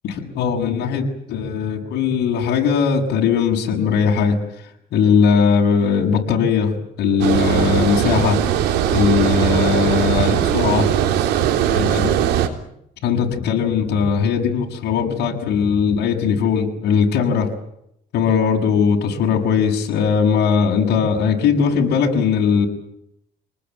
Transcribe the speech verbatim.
اه، من ناحية آه، كل حاجة تقريبا مس- مريحة. ال- البطارية، المساحة، السرعة، كده. فأنت بتتكلم، أنت هي دي المتطلبات بتاعك في ال- أي تليفون. الكاميرا، الكاميرا برضه تصويرها كويس. آه، ما أنت أكيد واخد بالك من